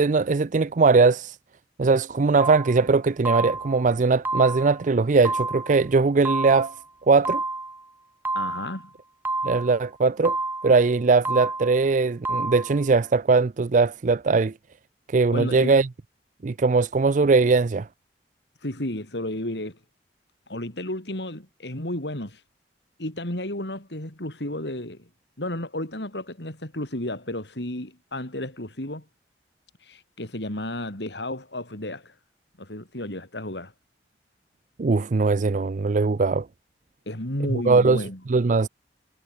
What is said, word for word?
no- ese tiene como varias, o sea, es como una franquicia, pero que tiene varias, como más de una, más de una trilogía. De hecho, creo que yo jugué el L A F cuatro, Ajá. la L A F cuatro, pero ahí la F L A tres, de hecho ni sé hasta cuántos la F L A hay, que uno Bueno, llega y, y, y como es como sobrevivencia. sí, sí, sobreviviré. Ahorita el último es muy bueno. Y también hay uno que es exclusivo de... No, no, no, ahorita no creo que tenga esa exclusividad, pero sí antes era exclusivo, que se llama The House of Death. No sé si lo llegaste a jugar. Uf, no, ese no, no lo he jugado. Es He muy jugado los, bueno. los más.